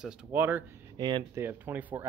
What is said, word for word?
access to water, and they have twenty-four